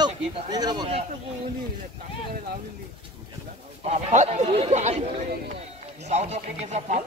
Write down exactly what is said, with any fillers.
south आफ्रिकेचा